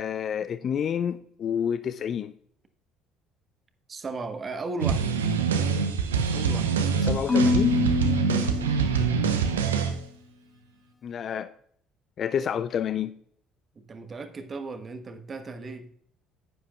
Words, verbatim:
آه اتنين وتسعين. سبعة و- آه، اول واحد اول واحد سبعة وتمانين. لا، آه، تسعة وتمانين. انت متأكد طبعا ان انت بتتهته ليه؟